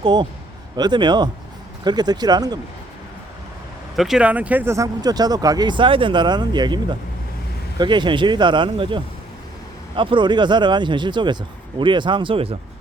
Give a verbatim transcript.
받고 얻으면 그렇게 덕질하는 겁니다. 덕질하는 캐릭터 상품조차도 가격이 싸야 된다라는 얘기입니다. 그게 현실이다라는 거죠. 앞으로 우리가 살아가는 현실 속에서, 우리의 상황 속에서